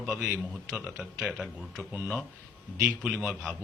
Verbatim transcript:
বাবে এই মুহূৰ্তত এটা এটা গুৰুত্বপূৰ্ণ দিশ বুলি মই ভাবো।